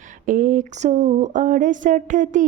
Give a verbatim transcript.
એકસો અડસઠ